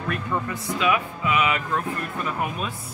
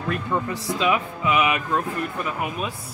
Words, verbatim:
repurpose stuff, uh, grow food for the homeless.